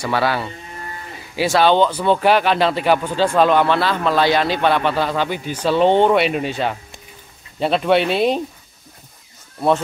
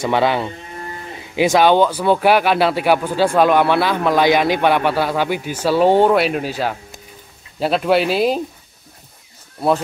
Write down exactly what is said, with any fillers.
Semarang. Insya Allah semoga kandang tiga Pesuda selalu amanah melayani para peternak sapi di seluruh Indonesia. Yang kedua ini mau